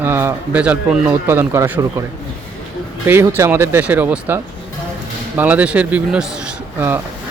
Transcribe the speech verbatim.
ভেজাল পণ্য উৎপাদন করা শুরু করে। তো এই হচ্ছে আমাদের দেশের অবস্থা। বাংলাদেশের বিভিন্ন